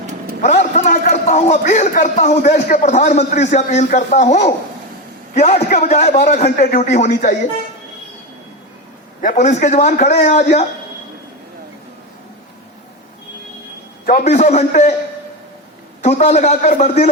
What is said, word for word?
प्रार्थना करता हूं, अपील करता हूं, देश के प्रधानमंत्री से अपील करता हूं कि आठ के बजाय बारह घंटे ड्यूटी होनी चाहिए। ये पुलिस के जवान खड़े हैं आज यहां, चौबीसों घंटे जूता लगाकर वर्दी